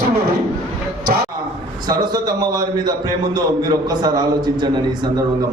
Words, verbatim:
సరస్వతి అమ్మవారి మీద ప్రేమ ఉందో మీరు ఒక్కసారి ఆలోచించండి అని ఈ సందర్భంగా